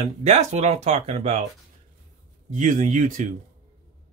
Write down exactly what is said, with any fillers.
And that's what I'm talking about using YouTube.